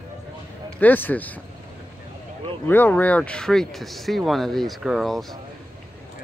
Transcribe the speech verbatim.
This is a real rare treat to see one of these girls.